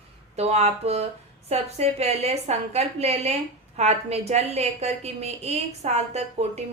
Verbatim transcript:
तो आप सबसे पहले संकल्प ले लें, हाथ में जल लेकर कि मैं एक साल तक कोटि